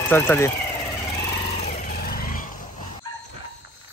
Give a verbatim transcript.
चल चलिए।